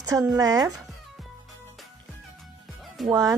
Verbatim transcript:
turn left, one,